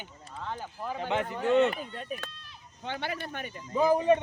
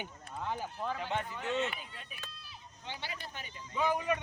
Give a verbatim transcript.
હાલે ફોર મારી batting batting four મારે ન મારી દે બહુ ઉલટ